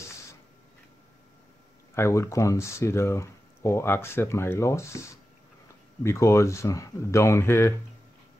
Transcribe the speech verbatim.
I would consider or accept my loss, because down here